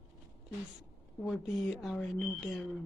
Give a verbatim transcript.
This will be our new bedroom.